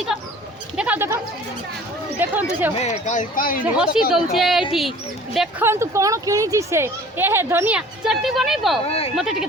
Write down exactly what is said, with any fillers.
देखो देखो देखो से हसी दौचे ये देखो कौन किणी से ए धनिया चटनी बनइब मत टिके